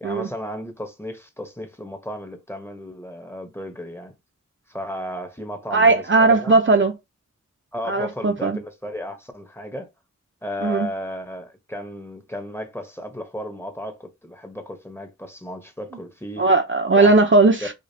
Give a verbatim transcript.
يعني امم. مثلا عندي تصنيف تصنيف للمطاعم اللي بتعمل آه، برجر يعني. ففي مطعم أع- بالنسبة لي اعرف أنا، بافالو. اه اعرف بافالو ده بافالو. بالنسبة لي أحسن حاجة. امم. آه كان كان ماك، بس قبل حوار المقاطعة كنت بحب آكل في ماك، بس ما عادش باكل فيه. و- ولا انا يعني خالص.